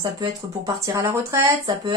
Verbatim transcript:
Ça peut être pour partir à la retraite, ça peut